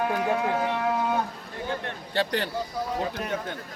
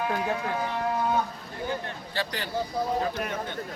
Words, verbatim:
captain captain captain captain